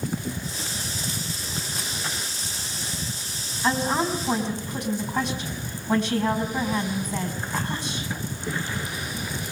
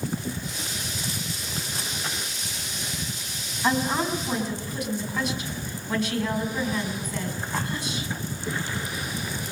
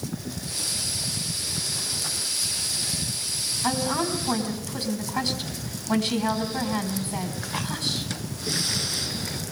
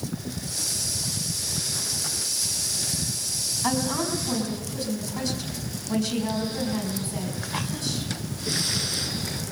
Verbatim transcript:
I was on the point of putting the question when she held up her hand and said, "Hush."